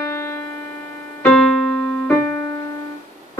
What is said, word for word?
(no speech)